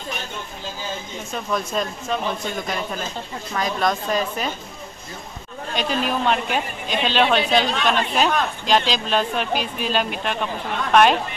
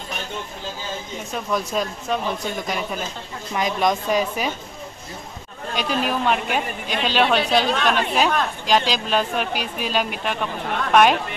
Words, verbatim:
সব হোলসেল সব হোলসেল দোকান এফালে মাই ব্লাউজ চাই আছে এইটো নিউ মার্কেট এফালে হোলসেল দোকান আছে ইয়াতে ব্লাউজৰ পিস বিলাক মিটাৰ কাপোৰ পায়